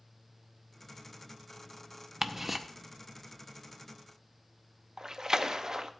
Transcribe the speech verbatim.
(no speech)